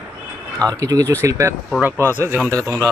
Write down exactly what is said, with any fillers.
আর কিছু কিছু শিল্পের প্রোডাক্টও আছে যেখান থেকে তোমরা